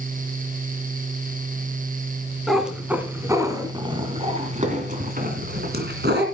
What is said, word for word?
(no speech)